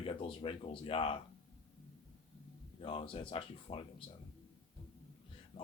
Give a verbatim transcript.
you get those wrinkles, yeah. You know what I'm saying? It's actually funny, you know what I'm saying?